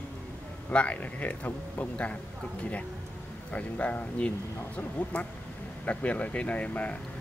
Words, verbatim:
lại là cái hệ thống bông tàn cực kỳ đẹp và chúng ta nhìn nó rất là hút mắt, đặc biệt là cây này mà